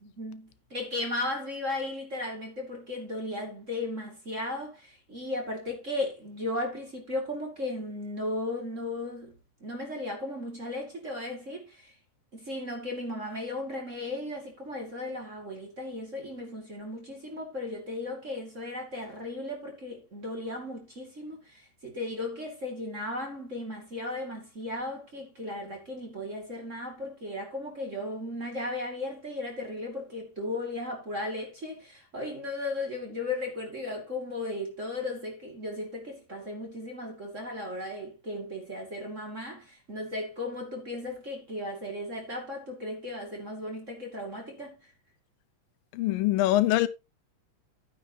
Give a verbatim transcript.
Ujú. Te quemabas viva ahí literalmente porque dolía demasiado y aparte que yo al principio como que no, no, no me salía como mucha leche, te voy a decir, sino que mi mamá me dio un remedio así como eso de las abuelitas y eso y me funcionó muchísimo, pero yo te digo que eso era terrible porque dolía muchísimo. Si te digo que se llenaban demasiado, demasiado, que, que la verdad que ni podía hacer nada porque era como que yo una llave abierta y era terrible porque tú olías a pura leche. Ay, no, no, no, yo, yo me recuerdo y iba como de todo, no sé qué, yo siento que sí pasé muchísimas cosas a la hora de que empecé a ser mamá. No sé cómo tú piensas que, que va a ser esa etapa, ¿tú crees que va a ser más bonita que traumática? No, no